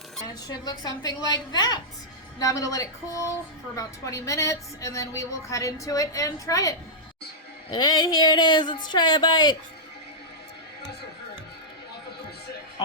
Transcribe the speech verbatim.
And it should look something like that. Now I'm going to let it cool for about twenty minutes, and then we will cut into it and try it. Hey, here it is. Let's try a bite.